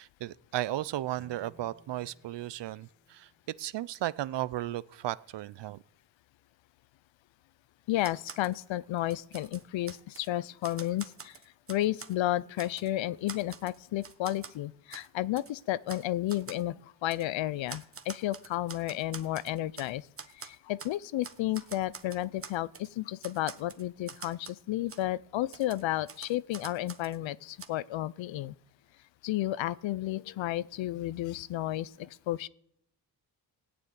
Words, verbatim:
It, I also wonder about noise pollution. It seems like an overlooked factor in health. Yes, constant noise can increase stress hormones, raise blood pressure, and even affect sleep quality. I've noticed that when I live in a quieter area, I feel calmer and more energized. It makes me think that preventive health isn't just about what we do consciously, but also about shaping our environment to support well being. Do you actively try to reduce noise exposure?